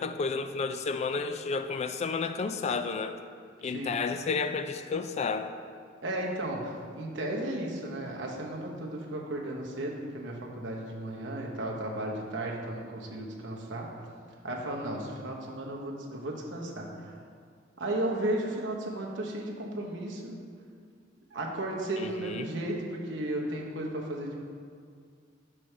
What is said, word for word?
A coisa no final de semana a gente já começa a semana cansado, né? Em tese Sim. seria pra descansar. É, então, em tese é isso, né? A semana toda eu fico acordando cedo, porque a minha faculdade é de manhã e tal, eu trabalho de tarde, então eu não consigo descansar. Aí eu falo, não, esse final de semana eu vou, des- eu vou descansar. Aí eu vejo o final de semana, tô cheio de compromisso, acordo cedo do mesmo Uhum. jeito, porque eu tenho coisa pra fazer